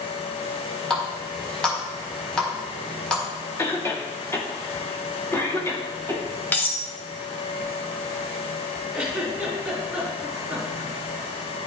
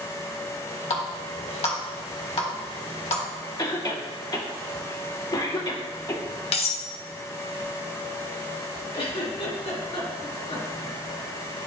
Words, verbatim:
(no speech)